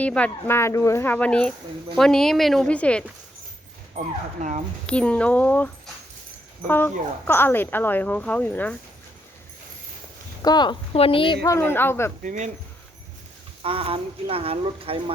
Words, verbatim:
บัดมาดูนะคะวันนี้วันนี้เมนูพิเศษอมผักน้ำกินโอ้เขาก็อร่อยอร่อยของเขาอยู่นะก็วันนี้พ่อรุนเอาแบบพี่มิ้นอาหารกินอาหารลดไขมัน